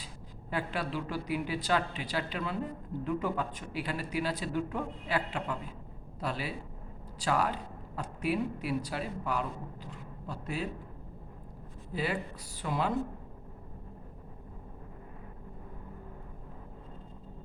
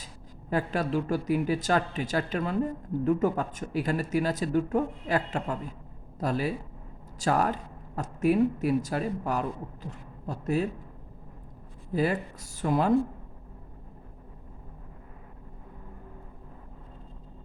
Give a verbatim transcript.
একটা দুটো তিনটে চারটে, চারটের মানে দুটো পাচ্ছ, এখানে তিন আছে দুটো, একটা পাবে, তাহলে চার আর তিন, তিন চারে বারো উত্তর। অতএব এক্স সমান